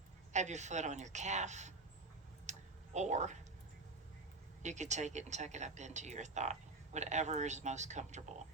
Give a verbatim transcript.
have your foot on your calf, or you could take it and tuck it up into your thigh, whatever is most comfortable.